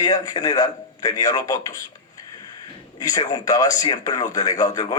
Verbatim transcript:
en general tenía los votos y se juntaba siempre los delegados del gobierno.